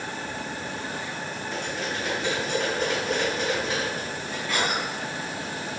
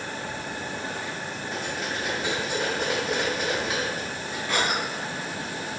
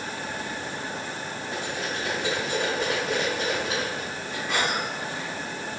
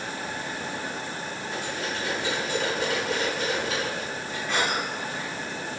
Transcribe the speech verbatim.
(no speech)